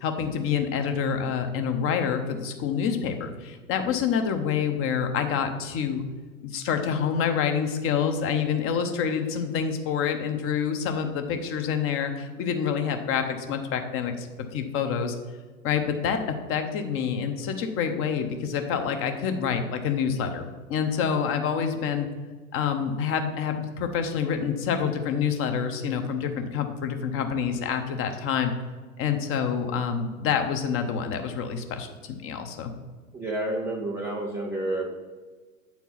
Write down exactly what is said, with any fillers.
helping to be an editor uh, and a writer for the school newspaper. That was another way where I got to start to hone my writing skills. I even illustrated some things for it and drew some of the pictures in there. We didn't really have graphics much back then, except a few photos, right? But that affected me in such a great way because I felt like I could write like a newsletter. And so I've always been, um, have, have professionally written several different newsletters, you know, from different, com for different companies after that time. And so um, that was another one that was really special to me also. Yeah, I remember when I was younger,